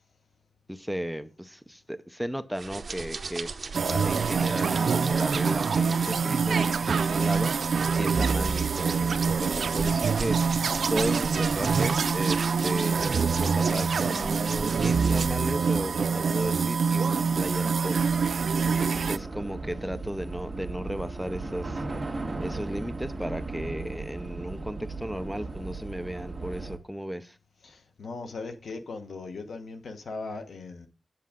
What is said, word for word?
se, pues, se, se nota, ¿no? Que, que ahí tiene la regla a un lado y está mal visto. Por eso es que todo lo que hace este, es como que trato de no, de no rebasar esos, esos límites para que en un contexto normal pues no se me vean. Por eso, ¿cómo ves? No, ¿sabes qué? Cuando yo también pensaba en